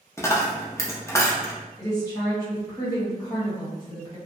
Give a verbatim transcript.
It is charged with proving the carnival to the